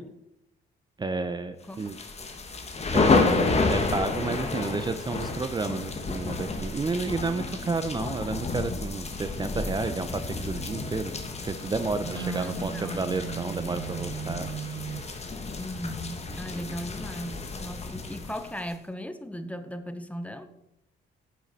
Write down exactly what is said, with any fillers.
É, e, é pago, mas assim, não deixa de ser um dos programas assim, e não é muito caro não, eu lembro que era assim, sessenta reais, é um passeio do dia inteiro, porque demora para chegar no ponto de avaliação, demora para voltar. Ah, legal demais. Nossa, e qual que é a época mesmo da, da aparição dela?